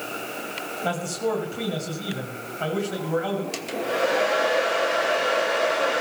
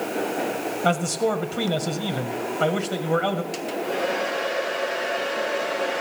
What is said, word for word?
As the score between us is even, I wish that you were out of...